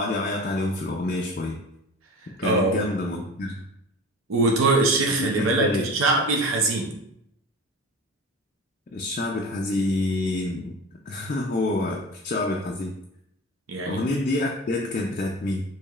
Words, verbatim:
صاحبي عيط عليهم في الأغنية شوية، كانت اه. جامدة برضه. وطارق الشيخ خلي بالك الشعبي الحزين. الشعب الحزين. هو الشعب الحزين. يعني الأغنية دي أحداث كانت بتاعت مين؟